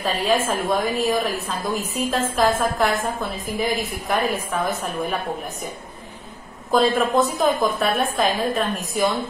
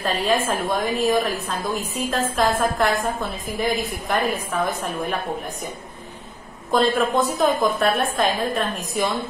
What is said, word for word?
La Secretaría de Salud ha venido realizando visitas casa a casa con el fin de verificar el estado de salud de la población. Con el propósito de cortar las cadenas de transmisión